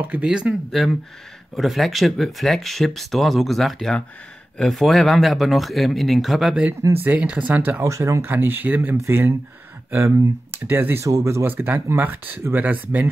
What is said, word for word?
auch gewesen, ähm, oder Flagship, Flagship Store, so gesagt, ja. Äh, vorher waren wir aber noch ähm, in den Körperwelten. Sehr interessante Ausstellung, kann ich jedem empfehlen, ähm, der sich so über sowas Gedanken macht, über das Mensch.